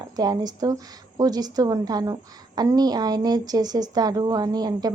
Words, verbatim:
ధ్యానిస్తూ పూజిస్తూ ఉంటాను. అన్నీ ఆయనే చేసేస్తాడు అని అంటే